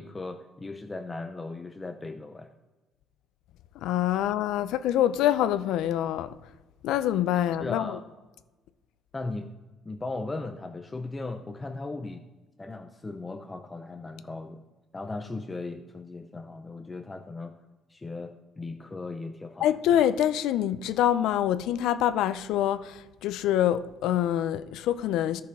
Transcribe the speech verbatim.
课，一个是在南楼，一个是在北楼，哎，啊，他可是我最好的朋友，那怎么办呀？那我是啊，那你你帮我问问他呗，说不定我看他物理前两次模考考的还蛮高的，然后他数学也成绩也挺好的，我觉得他可能学理科也挺哎，好的。对，但是你知道吗？我听他爸爸说，就是嗯、呃说可能